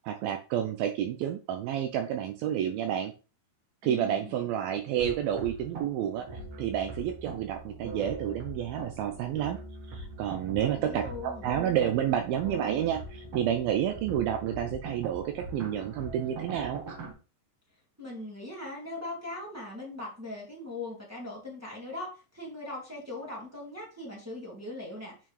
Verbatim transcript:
hoặc là cần phải kiểm chứng ở ngay trong cái bảng số liệu nha bạn. Khi mà bạn phân loại theo cái độ uy tín của nguồn á, thì bạn sẽ giúp cho người đọc người ta dễ tự đánh giá và so sánh lắm. Còn nếu mà tất cả các báo cáo nó đều minh bạch giống như vậy á nha, thì bạn nghĩ á, cái người đọc người ta sẽ thay đổi cái cách nhìn nhận thông tin như thế nào? Mình nghĩ hả, nếu báo cáo mà minh bạch về cái nguồn và cả độ tin cậy nữa đó, thì người đọc sẽ chủ động cân nhắc khi mà sử dụng dữ liệu nè.